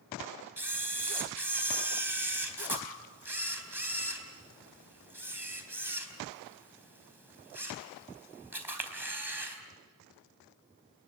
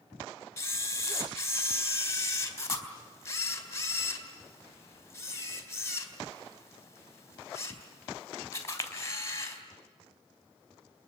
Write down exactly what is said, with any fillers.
(no speech)